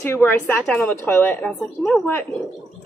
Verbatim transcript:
to where I sat down on the toilet and I was like, you know what?